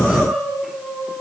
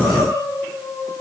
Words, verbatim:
(no speech)